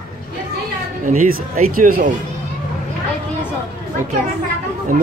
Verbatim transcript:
And he's eight years old. Eight years old. Okay. And